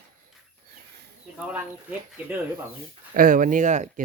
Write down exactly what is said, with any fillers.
เขากำลังเทสเกเดอร์หรือเปล่าเออวันนี้ก็